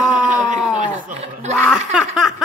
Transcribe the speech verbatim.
哇！哇！